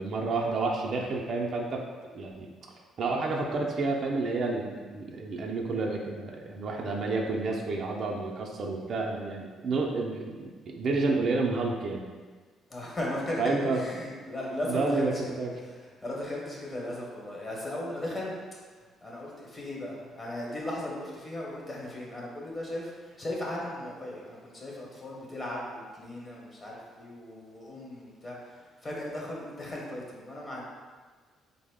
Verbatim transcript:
مرة واحدة وحش داخل فاهم، فأنت يعني أنا أول حاجة فكّرت فيها فاهم، اللي هي ال ال الأنمي كلّه هيبقى كده، يعني الواحد عمّال ياكل ناس ويعضّم ويكسّر وبتاع يعني نوع version قليلة من Hulk يعني، فاهم ف لأ للأسف ما ده اللي دخلتش كنت فاكره. أنا ما دخلتش كده للأسف والله، يعني أصل أول ما دخل أنا قُلت في إيه بقى؟ أنا دي اللحظة اللي وقفت فيها وقُلت إحنا فين؟ أنا كل ده شايف شايف عالم واقعي، أنا كنت شايف أطفال بتلعب وجنينة ومش عارف إيه و وأم وبتاع، فجأة دخل دخل تايتن وأنا مع